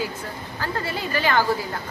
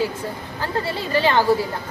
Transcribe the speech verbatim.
ಅಂಥದ್ದೆಲ್ಲ ಇದರಲ್ಲಿ ಆಗೋದಿಲ್ಲ.